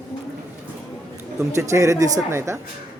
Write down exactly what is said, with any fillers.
तुमचे चेहरे दिसत नाहीत.